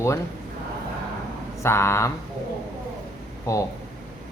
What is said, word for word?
ศูนย์ สาม หก